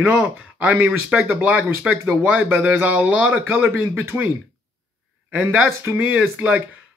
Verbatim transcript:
You know, I mean, respect the black, respect the white, but there's a lot of color in between. And that's, to me, it's like